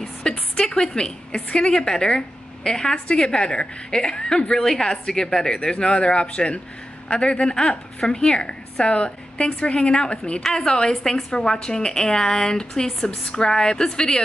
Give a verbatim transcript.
But stick with me. It's gonna get better. It has to get better. It really has to get better. There's no other option other than up from here. So thanks for hanging out with me. As always, thanks for watching, and please subscribe. This video